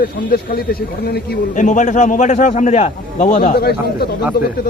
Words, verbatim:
সন্দেশখালীতে সেই ঘটনা নিয়ে কি বলবো? এই মোবাইলটা সরাও, মোবাইলটা সরাও, সামনে দেয়া বাবু দাও।